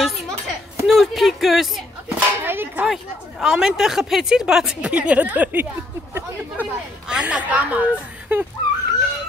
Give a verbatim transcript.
Նուր փիկս։ Ամեն տեղ խփեցիր բացի փինը դրի։ Աննա կամած։